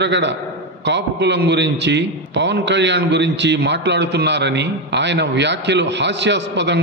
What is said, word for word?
అక్కడ కాపు కులం గురించి పవన్ కళ్యాణ్ గురించి మాట్లాడుతున్నారని ఆయన వ్యాఖ్యలు హాస్యాస్పదంగా